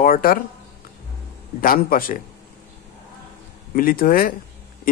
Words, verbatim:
পাওয়ারটার ডান পাশে মিলিত হয়ে